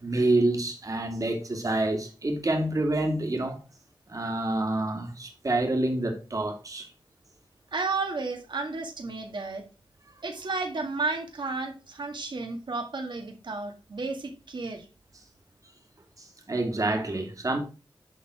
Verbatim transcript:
meals and exercise, it can prevent you know uh, spiraling the thoughts. I always underestimate that. It's like the mind can't function properly without basic care. Exactly. Some